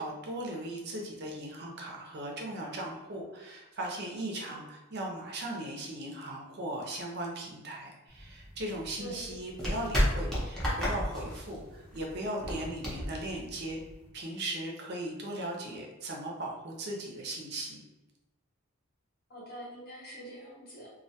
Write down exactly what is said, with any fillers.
要多留意自己的银行卡和重要账户，发现异常要马上联系银行或相关平台。这种信息不要理会，不要回复，也不要点里面的链接。平时可以多了解怎么保护自己的信息。好的，应该是这样子。